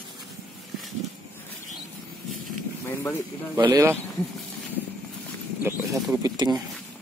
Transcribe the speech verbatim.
Main balik kita. Baliklah. Dapat satu kepiting.